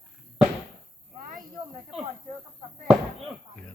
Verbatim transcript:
ว้ายย่มเลยจะก่อนเจอกับกาแฟ